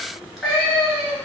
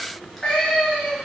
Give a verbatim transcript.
(no speech)